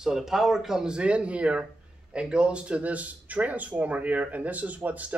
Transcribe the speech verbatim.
So the power comes in here and goes to this transformer here, and this is what